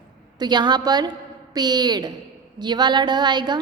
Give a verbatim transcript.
तो यहाँ पर पेड़, ये वाला ढ आएगा।